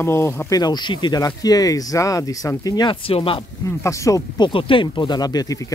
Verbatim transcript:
Siamo appena usciti dalla chiesa di Sant'Ignazio, ma passò poco tempo dalla beatificazione.